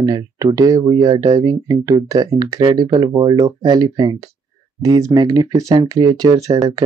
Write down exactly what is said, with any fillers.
Today we are diving into the incredible world of elephants. These magnificent creatures have